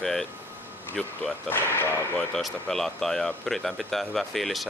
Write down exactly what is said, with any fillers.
juttu, että tota, voi toista pelata ja pyritään pitää hyvä fiilis